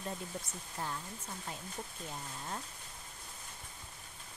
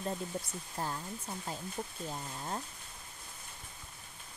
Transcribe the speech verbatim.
Sudah dibersihkan sampai empuk ya.